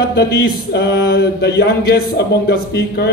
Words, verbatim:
That is uh, the youngest among the speakers.